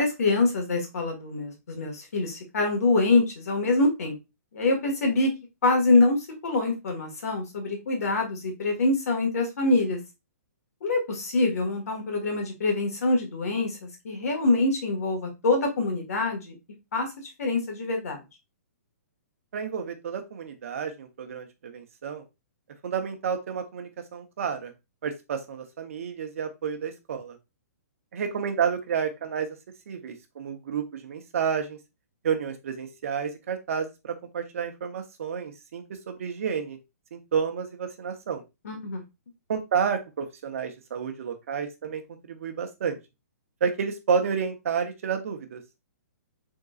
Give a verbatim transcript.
As crianças da escola do meus dos meus filhos ficaram doentes ao mesmo tempo. E aí eu percebi que quase não circulou informação sobre cuidados e prevenção entre as famílias. Como é possível montar um programa de prevenção de doenças que realmente envolva toda a comunidade e faça diferença de verdade? Para envolver toda a comunidade em um programa de prevenção, é fundamental ter uma comunicação clara, participação das famílias e apoio da escola. É recomendável criar canais acessíveis, como grupos de mensagens, reuniões presenciais e cartazes para compartilhar informações simples sobre higiene, sintomas e vacinação. Uhum. Contar com profissionais de saúde locais também contribui bastante, já que eles podem orientar e tirar dúvidas.